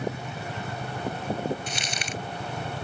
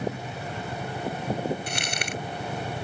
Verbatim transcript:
(no speech)